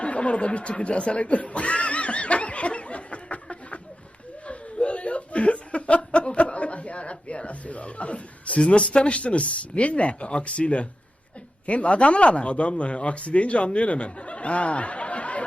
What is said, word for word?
Kamerada biz çıkacağız selektör. Böyle yaptınız. Oh Allah ya Rabbi ya Resulallah. Siz nasıl tanıştınız? Biz mi? Aksiyle. Kim? Adamla mı? Adamla. Aksi deyince anlıyorsun hemen. Ha.